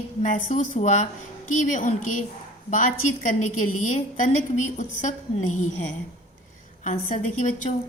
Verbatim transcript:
महसूस हुआ कि वे उनके बातचीत करने के लिए तनिक भी उत्सुक नहीं है। आंसर देखिए बच्चों,